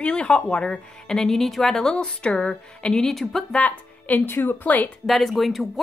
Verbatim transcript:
really hot water, and then you need to add a little stir, and you need to put that into a plate that is going to